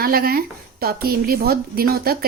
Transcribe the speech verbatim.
लगाएं तो आपकी इमली बहुत दिनों तक